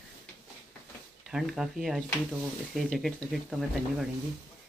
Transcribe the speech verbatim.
ठंड काफ़ी है आज भी, तो इसलिए जैकेट वैकेट तो हमें पहननी पड़ेंगी।